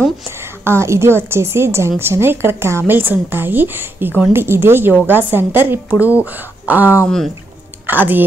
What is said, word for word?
ఇది వచ్చేసి జంక్షన్, ఇక్కడ క్యామెల్స్ ఉంటాయి. ఇగోండి ఇదే యోగా సెంటర్. ఇప్పుడు అది